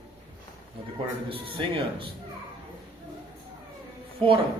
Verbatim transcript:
na decorrer desses cem anos, foram